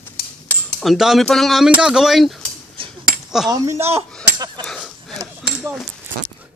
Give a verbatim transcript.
Ang dami pa ng aming gagawin. Ah. Amin na.